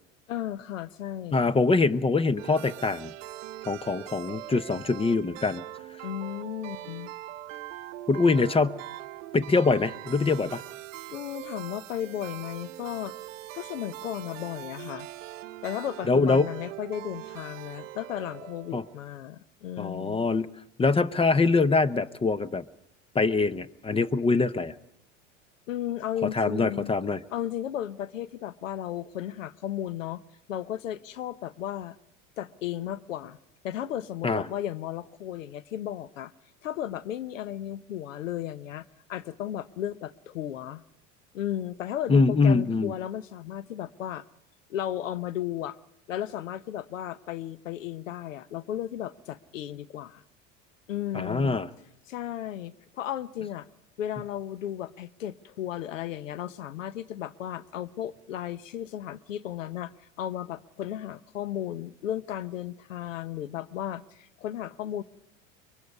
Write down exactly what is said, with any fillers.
เออค่ะใช่อ่าผมก็เห็นผมก็เห็นข้อแตกต่างของของของจุดสองจุดนี้อยู่เหมือนกันอืมคุณอุ้ยเนี่ยชอบไปเที่ยวบ่อยไหมหรือไปเที่ยวบ่อยปะอืมถามว่าไปบ่อยไหมก็ถ้าสมัยก่อนอะบ่อยอะค่ะแต่ถ้าเกิดปัจจุบันแล้วแล้วนะไม่ค่อยได้เดินทางแล้วตั้งแต่หลังโควิอ๋อดมาอือ๋อมแล้วถ้าถ้าให้เลือกได้แบบทัวร์กับแบบไปเองอ่ะอันนี้คุณอุ้ยเลือกอะไรอ่ะอืมเอาจขอถามริงหน่อยขอถามหน่อยๆเอาจริงๆถ้าเกิดเป็นประเทศที่แบบว่าเราค้นหาข้อมูลเนาะเราก็จะชอบแบบว่าจัดเองมากกว่าแต่ถ้าเกิดสมมติแบบว่าอ่าอย่างโมร็อกโกอย่างเงี้ยที่บอกอะถ้าเกิดแบบไม่มีอะไรในหัวเลยอย่างเงี้ยอาจจะต้องแบบเลือกแบบทัวร์ อืมแต่ถ้าเกิดอืมมีโปรแกรมทัอืมอืมวร์แล้วมันสามารถที่แบบว่าเราเอามาดูอ่ะแล้วเราสามารถที่แบบว่าไปไปเองได้อ่ะเราก็เลือกที่แบบจัดเองดีกว่าอืมอ่าใช่เพราะเอาจริงๆอ่ะเวลาเราดูแบบแพ็กเกจทัวร์หรืออะไรอย่างเงี้ยเราสามารถที่จะแบบว่าเอาพวกรายชื่อสถานที่ตรงนั้นน่ะเอามาแบบค้นหาข้อมูลเรื่องการเดินทางหรือแบบว่าค้นหาข้อมูล